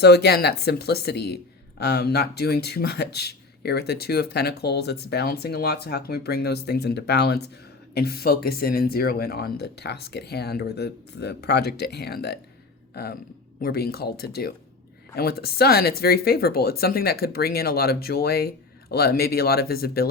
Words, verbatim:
So again, that simplicity, um, not doing too much. Here with the Two of Pentacles, it's balancing a lot. So how can we bring those things into balance and focus in and zero in on the task at hand or the, the project at hand that um, we're being called to do? And with the Sun, it's very favorable. It's something that could bring in a lot of joy, a lot, maybe a lot of visibility.